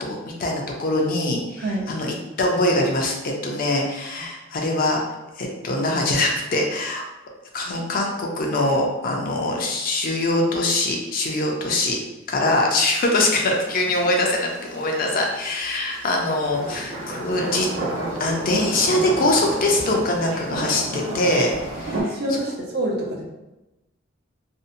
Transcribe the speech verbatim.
とみたいなところに、はい、あの行った覚えがあります。えっとねあれはえっと那覇じゃなくて韓国のあの主要都市主要都市から主要都市から急に思い出せなくてごめんなさい。あのうじあ電車で高速鉄道かなんかが走ってて。主要都市ってソウルとかで